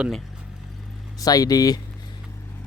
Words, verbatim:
ต้นนี่ใส่ดี